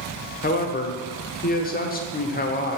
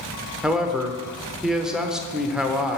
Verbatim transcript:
However, he has asked me how I,